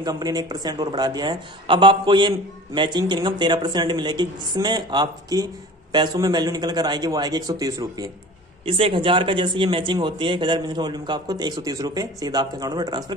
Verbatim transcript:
Company ने एक percent और बढ़ा दिया है। अब आपको ये मैचिंग की इनकम तेरह परसेंट मिलेगी, जिसमें आपकी पैसों में वैल्यू निकल कर आएगी, वो आएगी एक सौ तीस रुपये। इसे एक हजार का जैसे ये मैचिंग होती है, एक हजार बिजनेस वॉल्यूम का आपको एक सौ तीस रुपये सीधा आपके अकाउंट में ट्रांसफर